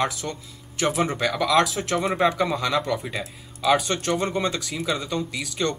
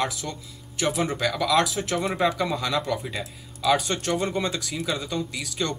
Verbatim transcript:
आठ सौ चौवन रुपये। अब आठ सौ चौवन रुपये आपका माहाना प्रॉफिट है। आठ सौ चौवन को मैं तकसीम कर देता हूँ तीस के ऊपर,